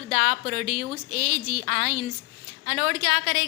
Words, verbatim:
The produce a ji ions. Anode क्या करेगा?